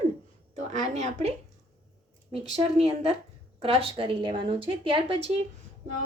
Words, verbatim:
તો આને આપણે મિક્સરની અંદર ક્રશ કરી લેવાનું છે. ત્યાર પછી